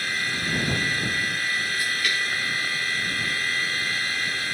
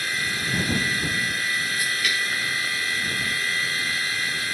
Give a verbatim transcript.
(no speech)